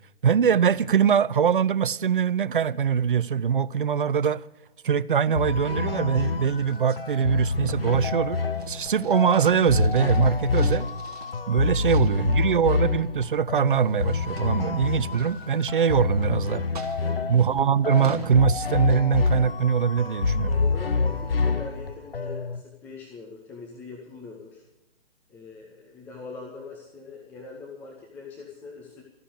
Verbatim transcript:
Ben de belki klima havalandırma sistemlerinden kaynaklanıyordur diye söylüyorum. O klimalarda da sürekli aynı havayı döndürüyorlar. Belli, belli bir bakteri, virüs neyse dolaşıyordur. Sırf o mağazaya özel veya markete özel böyle şey oluyor. Giriyor orada bir müddet sonra karnı ağrımaya başlıyor falan böyle. İlginç bir durum. Ben şeye yordum biraz da. Bu havalandırma, klima sistemlerinden kaynaklanıyor olabilir diye düşünüyorum. Yani e, sık değişmiyordur, temizliği yapılmıyordur. E, bir de havalandırma sistemi genelde bu marketlerin içerisinde de süt